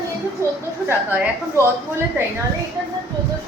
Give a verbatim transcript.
চোদ্দশো টাকা এখন রথ বলে তাই, নাহলে এটা চোদ্দশো